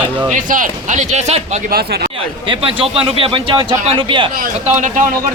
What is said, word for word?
ત્રેસઠ ખાલી ત્રેસઠ બાકી બાસઠ ત્રેપન ચોપન રૂપિયા પંચાવન છપ્પન રૂપિયા સત્તાવન અઠાવન ઓગણ